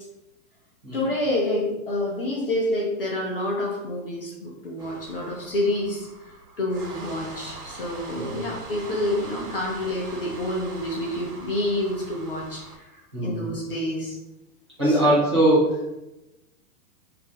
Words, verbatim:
Hmm. Today, like uh, these days, like there are a lot of movies to watch, a lot of series to watch. So yeah, people you know can't relate to the old movies which you- we used to watch in Hmm. those days. And So also